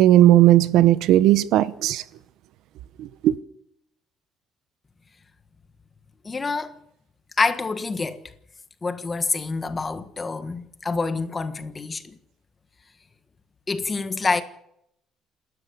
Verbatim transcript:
in moments when it really spikes. You know, I totally get what you are saying about um, avoiding confrontation. It seems like